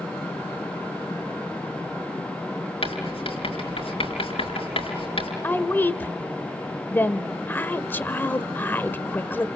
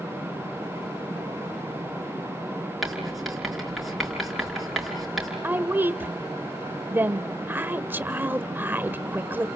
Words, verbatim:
I weep. Then hide, child, hide quickly.